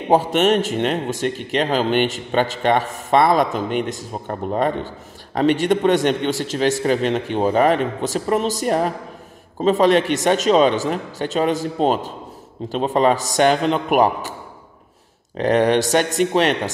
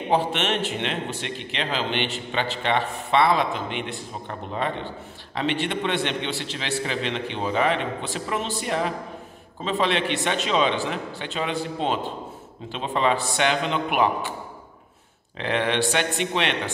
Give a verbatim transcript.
É importante, né, você que quer realmente praticar fala também desses vocabulários, à medida, por exemplo, que você estiver escrevendo aqui o horário, você pronunciar. Como eu falei aqui, sete horas, né? Sete horas em ponto. Então, eu vou falar seven o'clock. É, sete e cinquenta.